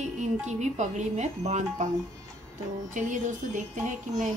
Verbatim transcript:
इनकी भी पगड़ी में बांध पाऊँ। तो चलिए दोस्तों देखते हैं कि मैं